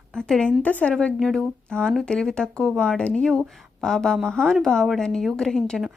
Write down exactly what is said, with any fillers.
అతడెంత సర్వజ్ఞుడు, తాను తెలివి తక్కువ వాడనియు బాబా మహానుభావుడనియు గ్రహించను.